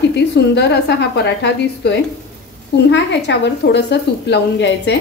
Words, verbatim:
किती सुंदर असा हा पराठा दिसतोय. पुन्हा ह्याच्यावर थोडंसं तूप लावून घ्यायचंय.